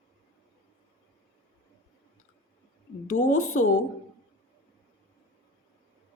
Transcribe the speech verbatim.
दो सौ